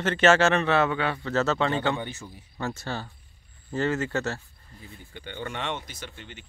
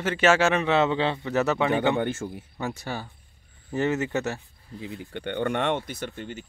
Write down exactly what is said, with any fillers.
फिर क्या कारण रहा आपका, ज़्यादा पानी कम बारिश होगी? अच्छा, ये भी दिक्कत है। ये भी दिक्कत है, और ना होती सर फिर भी दिक्कत